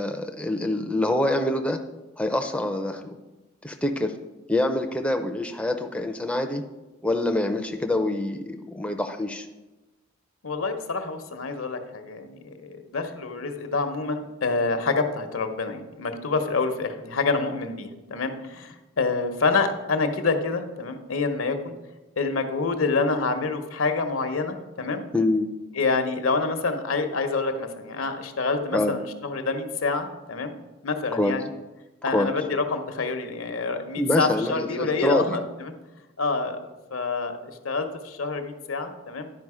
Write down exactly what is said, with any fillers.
اللي هو يعمله ده هيأثر على دخله. تفتكر يعمل كده ويعيش حياته كإنسان عادي ولا ما يعملش كده وي... وما يضحيش؟ والله بصراحة بُص، أنا عايز أقول لك حاجة، يعني الدخل والرزق ده عمومًا آآ حاجة بتاعة ربنا، يعني مكتوبة في الأول وفي الآخر، دي حاجة أنا مؤمن بيها تمام. آآ فأنا أنا كده، كده تمام، أيًا ما يكن المجهود اللي أنا هاعمله في حاجة معيّنة تمام، إمم. يعني لو أنا مثلًا عاي عايز أقول لك مثلًا، يعني أنا اشتغلت آه. مثلًا الشهر ده مية ساعة تمام، مثلًا كويس، يعني، أ أنا كويس. بادّي رقم تخيلي يعني مية ساعة في مثلًا، الشهر مثلًا دي قليلة افتراضي. آه تمام، آه، فاشتغلت في الشهر مية ساعة تمام.